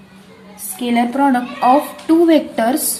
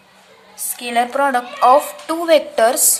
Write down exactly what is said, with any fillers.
Scalar product of two vectors